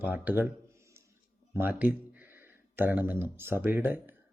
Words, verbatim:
പാട്ടുകൾ മാറ്റി തരണമെന്നും സഭയുടെ